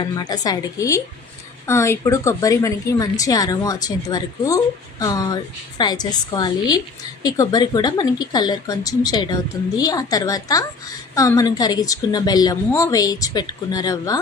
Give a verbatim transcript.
అన్నమాట సైడ్కి. ఇప్పుడు కొబ్బరి మనకి మంచి అరోమా వచ్చేంత వరకు ఫ్రై చేసుకోవాలి. ఈ కొబ్బరి కూడా మనకి కలర్ కొంచెం షేడ్ అవుతుంది. ఆ తర్వాత మనం కరిగించుకున్న బెల్లము, వేయించి పెట్టుకున్న రవ్వ,